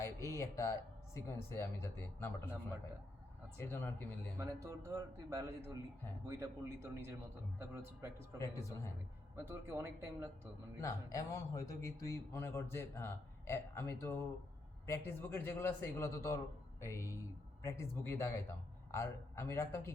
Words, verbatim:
এই একটা সিকোয়েন্সে আমি যাতে নাম্বারটা নাম্বারটা এর জন্য আর কি মিললে মানে তোর ধর তুই বায়োলজি ধরলি বইটা পড়লি তোর নিজের মতো তারপর হচ্ছে প্র্যাকটিস প্র্যাকটিস হ্যাঁ মানে তোর কি অনেক টাইম লাগতো মানে না এমন হয়তো কি তুই মনে কর যে আমি তো প্র্যাকটিস বুকের যেগুলো আছে এগুলো তো তোর এই প্র্যাকটিস বুকেই দাগাইতাম আর আমি রাখতাম কি